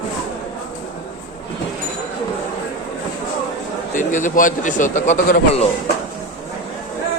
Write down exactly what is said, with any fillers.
তিন কেজি পঁয়ত্রিশশো, তা কত করে পড়লো?